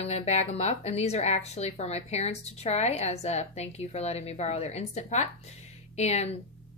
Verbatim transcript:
I'm going to bag them up, and these are actually for my parents to try as a thank you for letting me borrow their Instant Pot. And